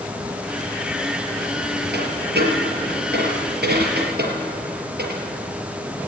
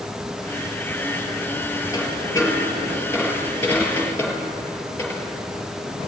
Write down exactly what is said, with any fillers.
(no speech)